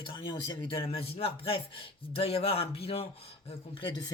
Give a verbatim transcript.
est en lien aussi avec de la magie noire. Bref, il doit y avoir un bilan euh, complet de